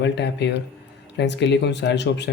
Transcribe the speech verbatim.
Double tap here. Then click on search option.